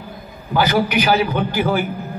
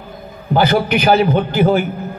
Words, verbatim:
বাষট্টি সালে ভর্তি হই।